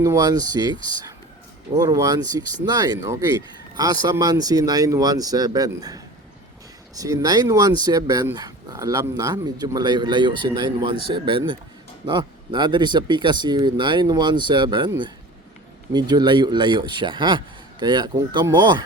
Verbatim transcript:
nine one six or one six nine. Okay, asa man si nine one seven. Si nine one seven, alam na, medyo malayo-layo si nine one seven, no? Nadiri sa pika si nine one seven, medyo layo-layo siya, ha? Kaya kung kamo